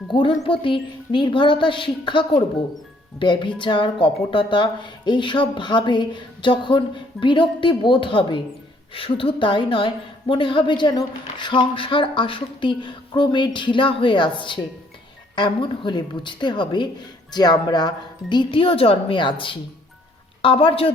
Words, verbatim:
গুরুর প্রতি নির্ভরতা শিক্ষা করব। ব্যভিচার, কপটতা এইসব ভাবে যখন বিরক্তি বোধ হবে, শুধু তাই নয়, মনে হবে যেন সংসার আসক্তি ক্রমে ঢিলা হয়ে আসছে। এমন হলে বুঝতে হবে যে আমরা দ্বিতীয় জন্মে আছি। আবার যদি